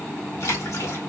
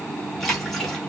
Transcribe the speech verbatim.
(no speech)